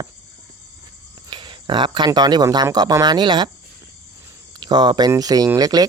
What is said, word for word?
นะครับขั้นตอนที่ผมทำก็ประมาณนี้แหละครับก็เป็นสิ่งเล็ก